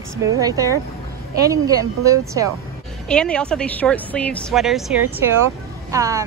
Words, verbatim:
Smooth right there. And you can get in blue too. And they also have these short sleeve sweaters here too. Um,